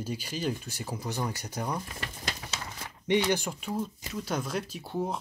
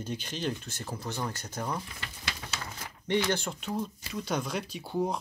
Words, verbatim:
décrit avec tous ses composants, et cetera. Mais il y a surtout tout un vrai petit cours